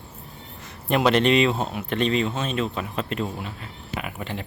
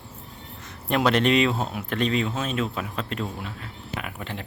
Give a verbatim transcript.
ยังบ่ได้รีวิวห้องจะรีวิวห้องให้ดูก่อนค่อยไปดูนะคะจากวัฒนธรรม